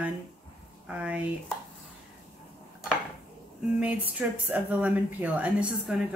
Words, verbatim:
I made strips of the lemon peel, and this is going to go